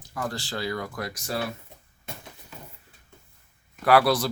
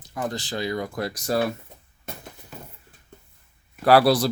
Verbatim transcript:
I'll just show you real quick. So goggles will